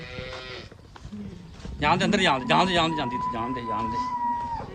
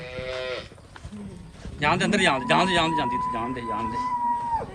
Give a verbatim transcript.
ਜਾਣ ਦੇ ਅੰਦਰ ਜਾਣ ਦੇ ਜਾਣ ਦੇ ਜਾਣ ਦੇ ਜਾਂਦੀ ਜਾਣ ਦੇ ਜਾਣ ਦੇ